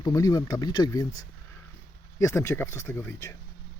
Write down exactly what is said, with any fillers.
Pomyliłem tabliczek, więc jestem ciekaw, co z tego wyjdzie.